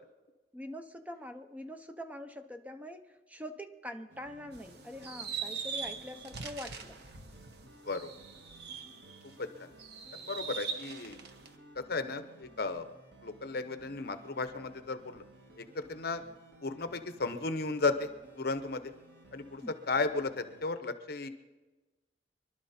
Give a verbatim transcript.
विनोद सुद्धा मारू विनोद सुद्धा मारू शकतो. त्यामुळे श्रोते कंटाळणार नाही. अरे हां, काहीतरी ऐकल्यासारखं वाटलं. बरोबर. खूपच छान. तर बरोबर आहे, की कसं आहे ना, एक लोकल लँग्वेज आणि मातृभाषेमध्ये जर बोललं, एक तर त्यांना पूर्णपैकी समजून येऊन जाते तुरंतमध्ये आणि पुढचं काय बोलत आहे त्याच्यावर लक्षही